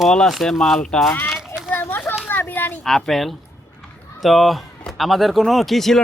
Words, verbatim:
ফল আছে, মালটা, আপেল। তো আমাদের কোনো কি ছিল